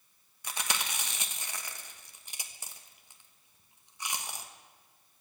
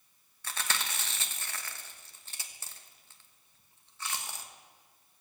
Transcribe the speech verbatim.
(no speech)